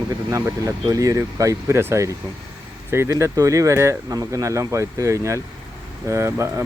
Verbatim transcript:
നമുക്ക് തിന്നാൻ പറ്റില്ല, തൊലി ഒരു കയ്പ്പ് രസമായിരിക്കും. പക്ഷേ ഇതിൻ്റെ തൊലി വരെ നമുക്ക് നല്ലോണം പഴുത്ത് കഴിഞ്ഞാൽ